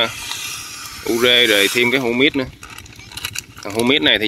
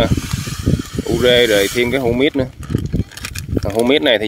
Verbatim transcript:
u rê rồi thêm cái hô mít nữa. Hô mít này thì